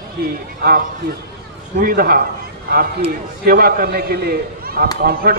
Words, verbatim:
कि आपकी सुविधा, आपकी सेवा करने के लिए आप कॉम्फर्ट